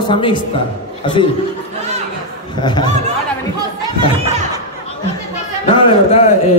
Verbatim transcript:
Mixta, así. No, de verdad, eh,